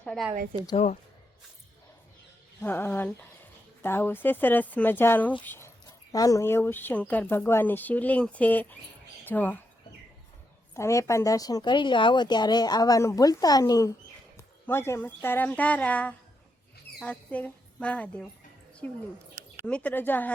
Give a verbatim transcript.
ચડાવે છે જો. હા તો આવું છે સરસ મજાનું નાનું એવું શંકર ભગવાનની શિવલિંગ છે જો. તમે પણ દર્શન કરી લો. આવો ત્યારે આવવાનું ભૂલતા નહીં. મોજે મસ્તારામ ધારા. આ છે મહાદેવ શિવલિંગ. મિત્ર જો